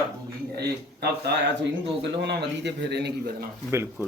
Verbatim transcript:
ਹੋਗੀ ਇਹ ਹਫਤਾ ਆਇਆ ਸੂਈ ਨੂੰ ਦੋ ਕਿਲੋ ਨਾ ਵਧੀ ਤੇ ਫਿਰ ਇਹਨੇ ਕੀ ਵਧਣਾ ਬਿਲਕੁਲ